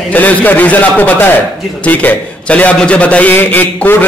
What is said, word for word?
चलिए उसका रीजन आपको पता है, ठीक है। चलिए आप मुझे बताइए, एक कोड